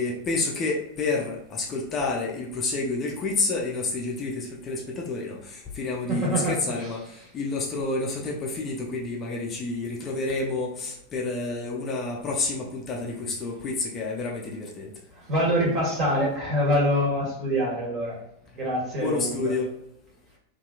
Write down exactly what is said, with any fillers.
E penso che per ascoltare il proseguo del quiz, i nostri gentili telespettatori, no, finiamo di scherzare, ma il nostro, il nostro tempo è finito, quindi magari ci ritroveremo per una prossima puntata di questo quiz che è veramente divertente. Vado a ripassare, vado a studiare allora. Grazie. Buono studio.